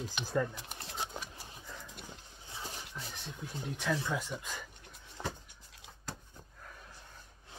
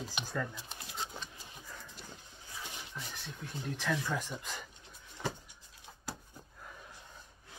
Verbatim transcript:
instead now. Let's see if we can do ten press ups.